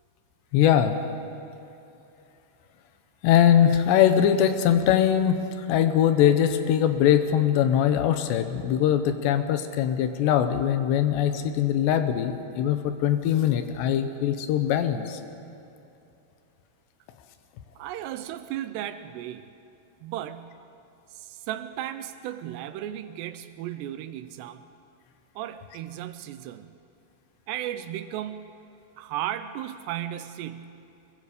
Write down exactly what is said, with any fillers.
Yeah, and I agree that sometimes I go there just to take a break from the noise outside because of the campus can get loud. Even when I sit in the library, even for twenty minutes, I feel so balanced. I also feel that way, but sometimes the library gets full during exam or exam season, and it's become hard to find a seat.